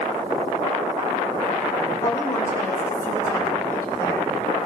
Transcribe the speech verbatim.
All we want today is to see the team compete fairly.